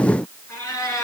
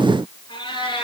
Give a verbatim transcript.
(no speech)